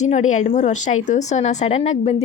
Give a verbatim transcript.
ನೋಡಿ ಎರಡು ಮೂರು ವರ್ಷ ಆಯಿತು. ಸೊ ನಾವು ಸಡನ್ನಾಗಿ ಬಂದು